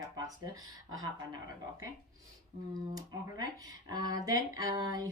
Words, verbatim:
half past uh, half an hour ago. Okay. Mm, all right. Uh, then uh,